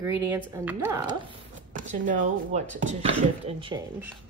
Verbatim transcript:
ingredients enough to know what to shift and change.